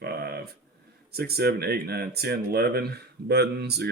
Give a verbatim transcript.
five, six, seven, eight, nine, ten, eleven buttons.